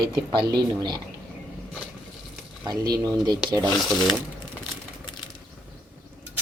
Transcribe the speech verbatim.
అయితే పల్లి నూనె పల్లి నూనె తెచ్చాడు అంకులు.